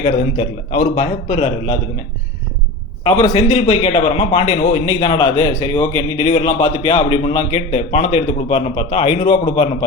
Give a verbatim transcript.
கேட்கறதுன்னு தெரில. அவர் பயப்படுறாரு எல்லாத்துக்குமே. அப்புறம் செந்தில் போய் கேட்ட அப்புறமா பாண்டியன், ஓ இன்னைக்கு தானடா அது, சரி ஓகே நீ டெலிவரிலாம் பார்த்துப்பியா அப்படி இப்படிலாம் கேட்டு பணத்தை எடுத்து கொடுப்பாருன்னு பார்த்தா ஐநூறுரூவா கொடுப்பாருன்னு